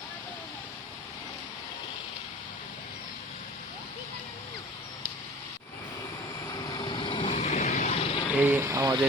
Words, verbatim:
এই আমাদের